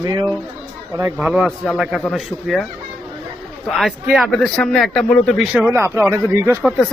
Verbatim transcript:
আমিও অনেক ভালো আছি, আল্লাহর কাছে অনেক শুকরিয়া। তো আজকে আপনাদের সামনে একটা মূলত বিষয় হলো, আপনারা অনেকে রিকোয়েস্ট করতেছেন